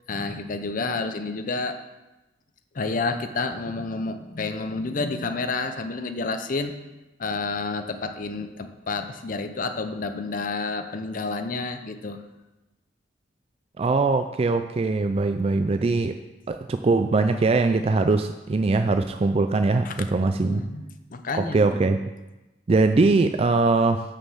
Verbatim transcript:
Nah kita juga harus ini juga kayak kita ngomong-ngomong kayak ngomong juga di kamera sambil ngejelasin uh, tempat in tempat sejarah itu atau benda-benda peninggalannya gitu. Oh, oke oke, baik baik. Berarti eh, cukup banyak ya yang kita harus ini ya, harus kumpulkan ya informasinya. Oke Makanya oke. Jadi eh